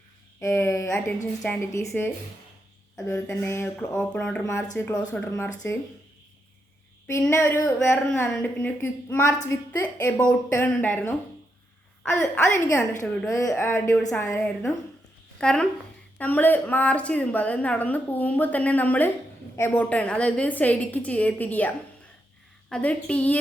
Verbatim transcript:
Attention സ്റ്റാൻഡിറ്റീസ്, അതുപോലെ തന്നെ open order March, close order March. പിന്നെ ഒരു വേറൊരു സാധനമുണ്ട്, പിന്നെ quick March with about turn ഉണ്ടായിരുന്നു. അത് അതെനിക്ക് നല്ല ഇഷ്ടപ്പെട്ടു. അത് അടിപൊളി സാധനമായിരുന്നു. കാരണം നമ്മൾ മാർച്ച് ചെയ്യുമ്പോൾ, അതായത് നടന്ന് പോകുമ്പോൾ തന്നെ നമ്മൾ എബൌട്ട് ടേൺ, അതായത് സൈഡിലേക്ക് തിരിയാം. അത് ടി